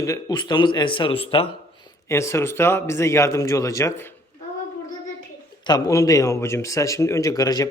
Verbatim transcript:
Şimdi ustamız Ensar Usta. Ensar Usta bize yardımcı olacak. Baba burada da pil. Tamam onu değil babacığım. Sen şimdi önce garaj yap.